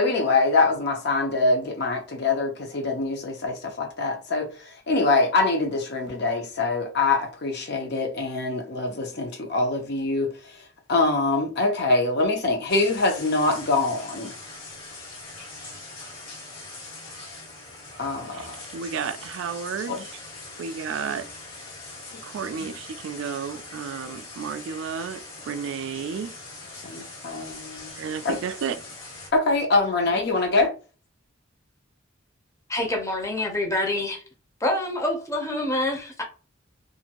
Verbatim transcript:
Anyway, that was my sign to get my act together because he doesn't usually say stuff like that. So anyway, I needed this room today, so I appreciate it and love listening to all of you. Um, okay, let me think. Who has not gone? Uh, we got Howard. We got Courtney, if she can go. Um, Margula, Renee. And I think that's it. Okay, um, Renee, you want to go? Hey, good morning, everybody. From Oklahoma.